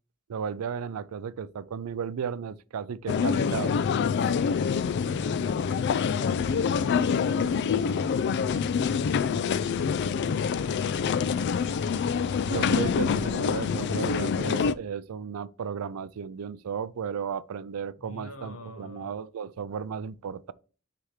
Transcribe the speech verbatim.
Lo vuelve a ver en la clase que está conmigo el viernes, casi que ya es una programación de un software o aprender cómo están programados los software más importantes.